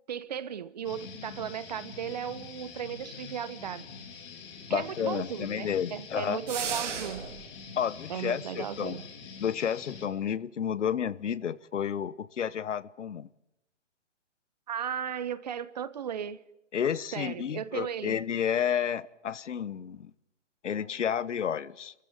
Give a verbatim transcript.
tem que ter brilho. E o outro que tá pela metade dele é o Tremendas Trivialidades. Que bacana, é muito bonzinho, também né? dele. É, uhum. é muito legalzinho. Ó, do é Chesterton, do Chesterton, um livro que mudou a minha vida foi o, o Que Há de Errado com o Mundo. Ai, eu quero tanto ler. Esse Sério, livro, ele. ele é, assim, ele te abre olhos.